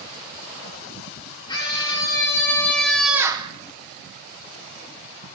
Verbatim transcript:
(no speech)